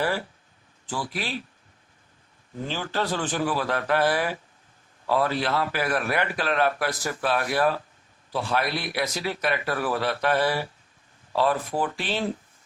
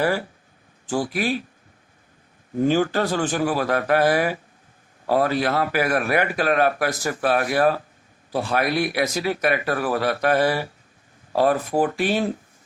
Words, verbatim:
है जो कि न्यूट्रल सॉल्यूशन को बताता है। और यहाँ पे अगर रेड कलर आपका स्ट्रिप का आ गया तो हाईली एसिडिक कैरेक्टर को बताता है। और फोर्टीन